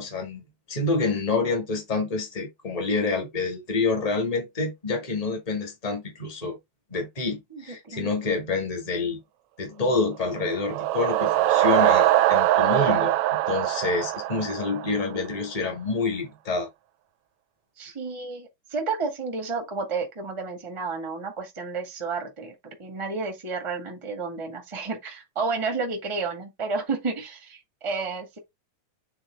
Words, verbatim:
O sea, siento que no orientes tanto este como libre albedrío realmente, ya que no dependes tanto incluso de ti, sino que dependes del, de todo tu alrededor, de todo lo que funciona en tu mundo. Entonces, es como si ese libre albedrío estuviera muy limitado. Sí, siento que es incluso, como te, como te mencionaba, ¿no? Una cuestión de suerte, porque nadie decide realmente dónde nacer. O bueno, es lo que creo, ¿no? Pero eh, sí,